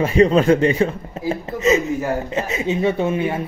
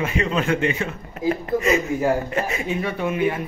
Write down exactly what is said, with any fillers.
भाई ऊपर से देखो, इनको कौन नहीं जानता, इनको तो नहीं जानता।